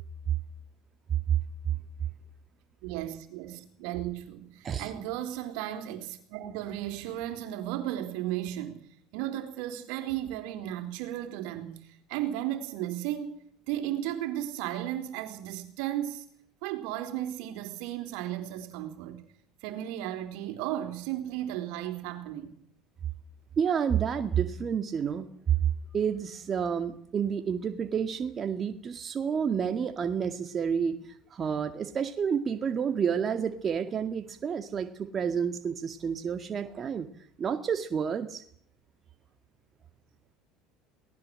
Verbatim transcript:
Yes, yes, very true. And girls sometimes expect the reassurance and the verbal affirmation, you know, that feels very, very natural to them. And when it's missing, they interpret the silence as distance, while boys may see the same silence as comfort, familiarity, or simply the life happening. Yeah, and that difference, you know, is um, in the interpretation can lead to so many unnecessary hurt, especially when people don't realize that care can be expressed like through presence, consistency, or shared time, not just words.